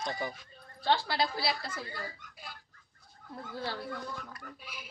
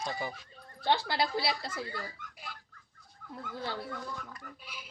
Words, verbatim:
তাকাও চশমাটা খুলে একটা ছবি দাও মুখ গুলো আমি